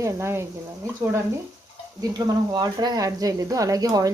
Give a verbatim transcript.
ఎలా వేయాలని చూడండి. దీంట్లో మనం వాటర్ యాడ్ చేయలేదు, అలాగే ఆయిల్